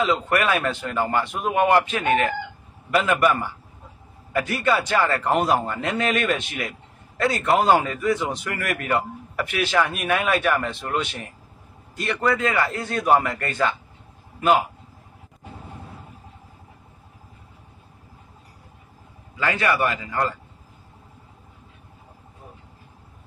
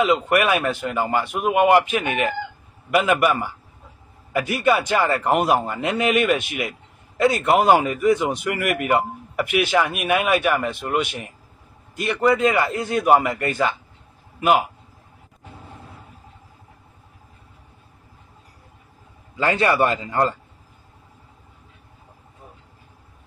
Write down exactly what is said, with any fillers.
လို့ခွဲလိုက်မယ်ဆိုရင်တော့မှစိုးစိုးဝါးဝါဖြစ်နေတဲ့ဘက်နှစ်ဘက်မှာအဓိကကြတဲ့ခေါင်းဆောင်ကနည်းနည်းလေးပဲရှိလိုက်အဲ့ဒီခေါင်းဆောင်တွေတွေ့ဆုံဆွေးနွေးပြီးတော့အဖြေရှာညှိနှိုင်းလိုက်ကြမယ်ဆိုလို့ရှိရင်ဒီအကွဲပြဲကအေးဆေးသွားမယ်ကိစ္စနော်လိုင်းကျသွားတယ်ဟုတ်လား